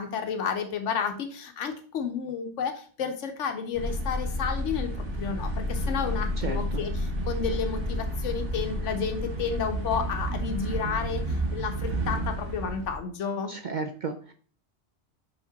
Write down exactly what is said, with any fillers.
arrivare preparati, anche comunque per cercare di restare saldi nel proprio no, perché se no è un attimo Certo. che con delle motivazioni ten la gente tenda un po' a rigirare la frittata a proprio vantaggio. Certo.